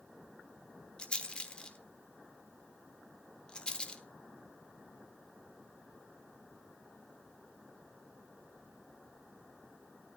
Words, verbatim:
(no speech)